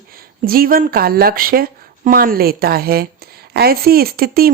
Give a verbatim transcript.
जीवन का लक्ष्य मान लेता है। ऐसी स्थिति